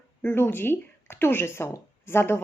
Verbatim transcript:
ludzi, którzy są zadowoleni.